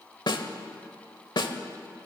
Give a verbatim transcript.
(no speech)